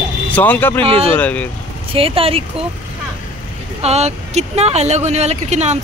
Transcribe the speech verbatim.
Song कब release हो रहा है फिर? छह तारीख को। आ, कितना अलग होने वाला, क्योंकि नाम